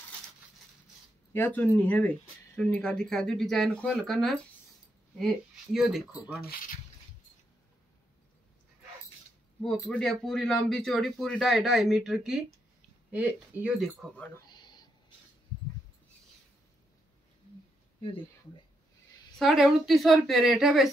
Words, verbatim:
या चुन्नी है वे चुन्नी का दिखा दू डिजाइन खोल कर ना ये यो देखो गाना बहुत बढ़िया पूरी लंबी चौड़ी पूरी ढाई ढाई मीटर की ये यो देखो गाना यो देखो साढ़े उनतीस सौ रुपये रेट है।